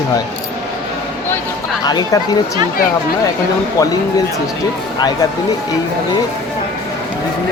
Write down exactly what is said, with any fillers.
হয় আগেকার দিনের চিন্তা ভাবনা এখন যেমন কলিং বেল সিস্টেম, আগেকার দিনে এইভাবে